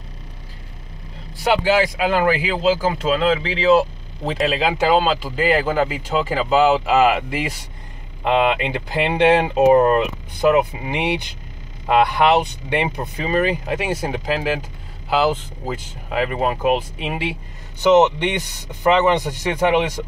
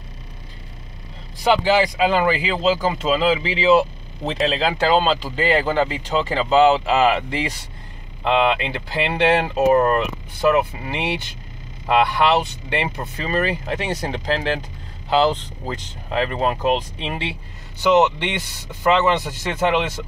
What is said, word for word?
What's up guys, Alan right here. Welcome to another video with Elegante Aroma. Today I'm gonna be talking about uh, this uh, independent or sort of niche uh, house Dame Perfumery. I think it's independent house, which everyone calls indie. So this fragrance, as you see the title, is